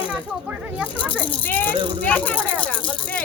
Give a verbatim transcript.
না, উপরে নিয়ে আসতে পারবে?